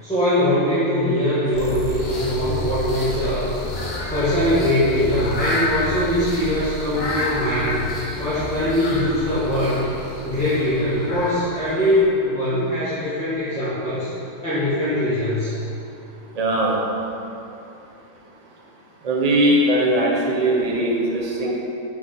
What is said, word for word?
So I wanted to hear your opinion on what makes a person a great leader and also which leaders come to your mind first when we use the word great leader because everyone has different examples and different reasons. Yeah, Ravi, that is actually a very interesting